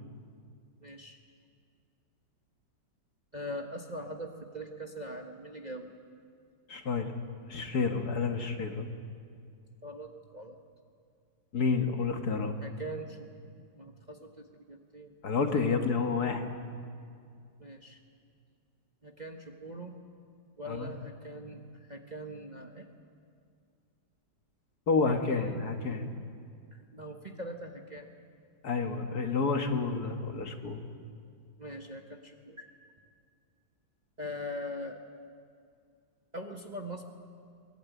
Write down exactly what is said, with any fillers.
ماشي. آه، أسرع هدف في تاريخ كأس العالم مين اللي جابه؟ شرايدر شرير ألان شرير. غلط غلط. مين؟ قول ما اختيارات. كانش. ما أنت خلاص قلت الإجابتين. أنا قلت إيه يا ابني؟ هو واحد. ماشي. هكان شكورو ولا أه. هكان هكان إيه؟ هو هكان هكان. أو في ثلاثة هكان. أيوه اللي هو شهور ده ولا شهور. ماشي هكان شكورو. آه، أول سوبر مصري